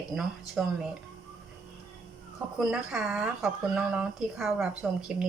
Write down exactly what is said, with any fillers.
เนาะช่วงนี้ขอบคุณนะคะขอบคุณน้องๆที่เข้ารับชมคลิปนี้